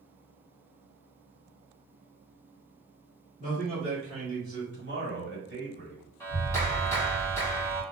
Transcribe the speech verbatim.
Nothing of that kind exists tomorrow at daybreak.